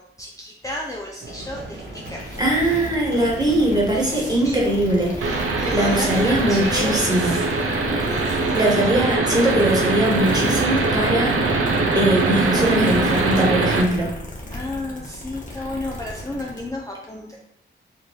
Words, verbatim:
chiquita de bolsillo de sticker. Ah, la vi, me parece increíble. La usaría muchísimo. La usaría, siento que la usaría muchísimo para eh, mis resúmenes de la facultad, por ejemplo. Ah, sí, está bueno para hacer unos lindos apuntes.